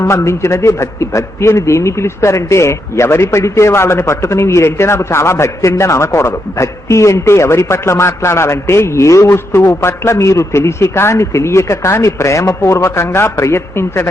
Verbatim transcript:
సంబంధించినదే భక్తి. భక్తి అని దేన్ని పిలుస్తారంటే ఎవరి పడితే వాళ్ళని పట్టుకుని వీరంటే నాకు చాలా భక్తి అండి అని అనకూడదు. భక్తి అంటే ఎవరి పట్ల మాట్లాడాలంటే ఏ వస్తువు పట్ల మీరు తెలిసి కాని తెలియక కాని ప్రేమపూర్వకంగా ప్రయత్నించడం